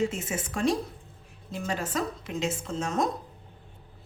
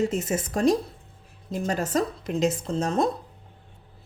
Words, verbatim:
తీసేసుకొని నిమ్మరసం పిండేసుకుందాము.